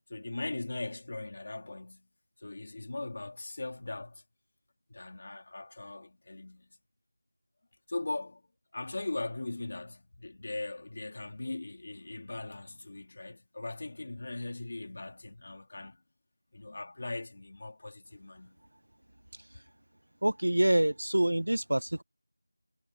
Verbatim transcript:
So the mind is not exploring at that point. So it's, it's more about self doubt than uh, actual intelligence. So, but I'm sure you agree with me that th- there there can be a, a, a balance to it, right? Overthinking is not necessarily a bad thing, and we can, you know, apply it in a more positive manner. Okay, yeah. So in this particular